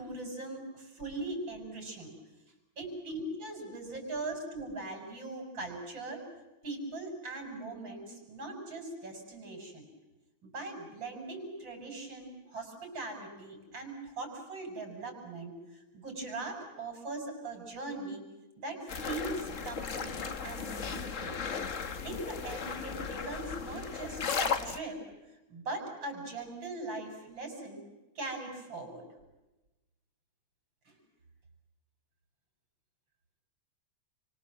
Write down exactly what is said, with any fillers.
tourism fully enriching. It teaches visitors to value culture, people, and moments, not just destination. By blending tradition, hospitality, and thoughtful development, Gujarat offers a journey that feels complete and meaningful. In the end, it becomes not just a trip, but a gentle life lesson carried forward.